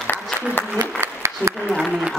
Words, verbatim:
আজকের দিনে সেটাই আমি